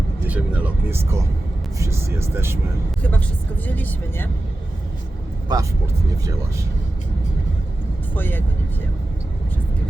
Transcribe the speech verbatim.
Jedziemy na lotnisko. Wszyscy jesteśmy. Chyba wszystko wzięliśmy, nie? Paszport nie wzięłaś. Twojego nie wzięłam. Wszystkie